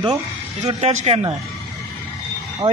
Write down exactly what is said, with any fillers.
दो, इसको टच करना है और